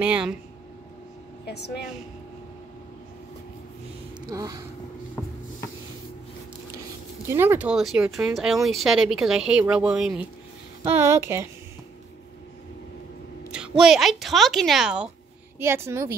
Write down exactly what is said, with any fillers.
Ma'am. Yes, ma'am. Uh, you never told us you were trans. I only said it because I hate Robo Amy. Oh, okay. Wait, I talking now. Yeah, it's a movie.